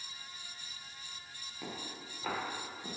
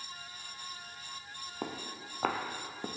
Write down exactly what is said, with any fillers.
(no speech)